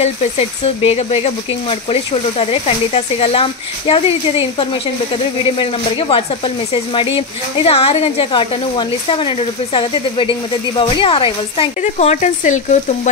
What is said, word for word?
Sets ಬೇಗ ಬೇಗ booking ಮಾಡ್ಕೊಳ್ಳಿ. ಶೋಲ್ಡ್ ಔಟ್ ಆದರೆ ಖಂಡಿತ ಸಿಗಲ್ಲ. ಯಾವುದೇ ರೀತಿಯಾದ ಇನ್ಫಾರ್ಮೇಷನ್ ಬೇಕಾದರೂ ವಿಡಿಯೋ ಮೇಲೆ ನಂಬರ್ಗೆ ವಾಟ್ಸಪ್ಪಲ್ಲಿ ಮೆಸೇಜ್ ಮಾಡಿ. ಇದು ಆರು ಗಂಜೆ cotton only seven hundred rupees ಆಗುತ್ತೆ. ಇದು ವೆಡ್ಡಿಂಗ್ ಮತ್ತು ದೀಪಾವಳಿ ಆರೈವಲ್ಸ್. Thank you. ಇದು ಕಾಟನ್ ಸಿಲ್ಕ್ ತುಂಬ